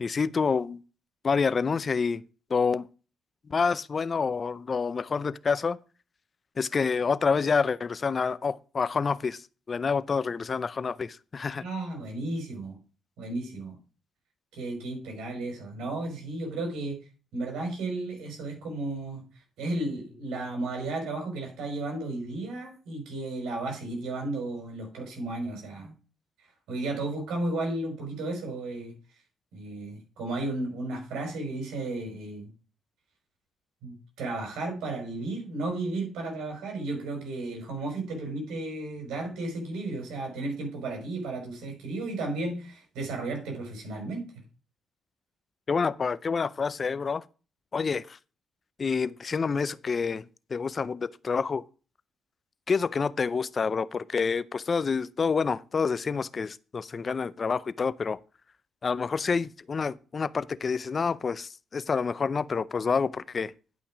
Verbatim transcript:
y sí tuvo varias renuncias y lo más bueno o lo mejor del caso es que otra vez ya regresaron a, o- a home office. De nuevo todos regresaron a home office. Ah, buenísimo, buenísimo. Qué, qué impecable eso. No, sí, yo creo que en verdad, Ángel, eso es como, es el- la modalidad de trabajo que la está llevando hoy día y que la va a seguir llevando en los próximos años. O sea, hoy día todos buscamos igual un poquito eso. Eh, eh, como hay un- una frase que dice, eh, trabajar para vivir, no vivir para trabajar. Y yo creo que el home office te permite darte ese equilibrio, o sea, tener tiempo para ti, para tus seres queridos y también desarrollarte profesionalmente. Qué buena, pa- qué buena frase, eh, bro. Oye, y diciéndome eso que te gusta mu- de tu trabajo, ¿qué es lo que no te gusta, bro? Porque pues todos, de- todo, bueno, todos decimos que es- nos encanta el trabajo y todo, pero a lo mejor sí hay una, una parte que dices, no, pues esto a lo mejor no, pero pues lo hago porque